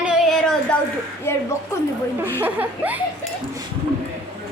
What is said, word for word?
ఏరో దౌడు ఏడు బొక్కుంది పోయింది.